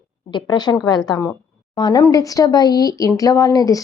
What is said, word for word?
డిప్రెషన్కి వెళ్తాము. మనం డిస్టర్బ్ అయ్యి ఇంట్లో వాళ్ళని డిస్